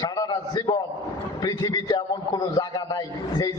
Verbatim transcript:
সারাটা জীবন পৃথিবীতে এমন কোন জায়গা নাই যে